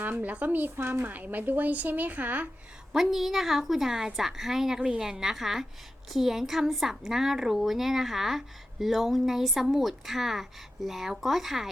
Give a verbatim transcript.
แล้วก็มีความหมายมาด้วยใช่ไหมคะวันนี้นะคะครูดาจะให้นักเรียนนะคะเขียนคำศัพท์น่ารู้เนี่ยนะคะลงในสมุดค่ะแล้วก็ถ่าย